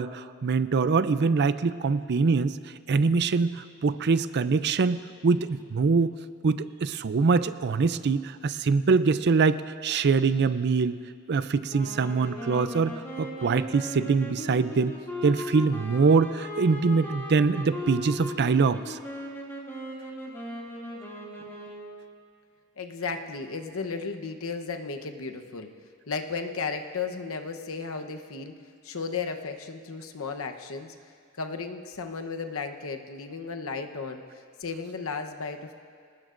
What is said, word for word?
mentor, or even likely companions, animation portrays connection with no with so much honesty. A simple gesture like sharing a meal, uh, fixing someone clothes, or, or quietly sitting beside them can feel more intimate than the pages of dialogues. Exactly. It's the little details that make it beautiful. Like when characters who never say how they feel show their affection through small actions, covering someone with a blanket, leaving a light on, saving the last bite of